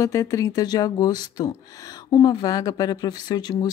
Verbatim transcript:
até trinta de agosto. Uma vaga para professor de música